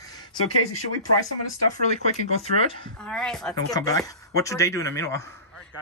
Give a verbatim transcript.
So Casey, should we price some of this stuff really quick and go through it? All right, let's. And we'll get come this. back. What's your day doing in the meanwhile?